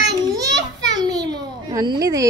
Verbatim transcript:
అన్ని